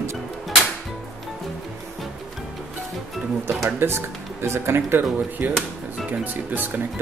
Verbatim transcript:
Remove the hard disk. There's a connector over here, as you can see, this connector.